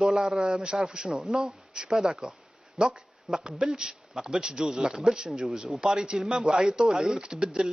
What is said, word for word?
دولار مش عارف شنو نو شو با داكور دونك ما قبلتش ما قبلتش نجوزو ما قبلتش نجوزو وباريتي المام قالوا لك تبدل